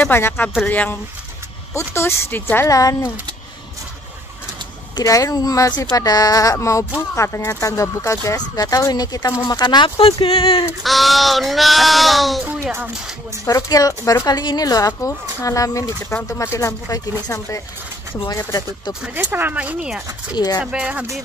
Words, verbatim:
banyak kabel yang putus di jalan. Kirain masih pada mau buka, ternyata nggak buka guys. Nggak tahu ini kita mau makan apa guys. Oh no. Mati lampu, ya ampun. Baru, kil, baru kali ini loh aku ngalamin di Jepang tuh mati lampu kayak gini sampai semuanya pada tutup. Jadi selama ini ya? Iya. Sampai hampir